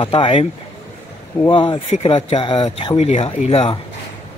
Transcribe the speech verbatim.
مطاعم، والفكرة تاع تحويلها إلى